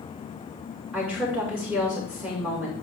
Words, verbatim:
I tripped up his heels at the same moment.